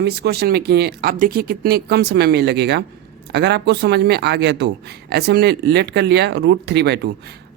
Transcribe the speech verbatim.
इस क्वेश्चन में किए, आप देखिए कितने कम समय में लगेगा। अगर आपको समझ में आ गया तो ऐसे हमने लेट कर लिया रूट थ्री बाई टू।